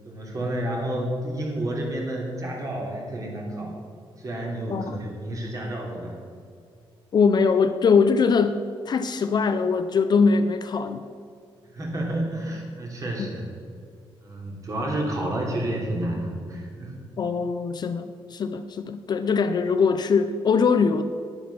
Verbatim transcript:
怎么说呢？然后英国这边的驾照还特别难考，虽然你有可能有临时驾照，对吧？我没有，我对我就觉得太奇怪了，我就都没没考。那确实，嗯，主要是考了其实也挺难的。哦，是的，是的，是的，对，就感觉如果去欧洲旅游